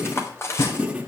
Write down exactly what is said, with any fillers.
(no speech)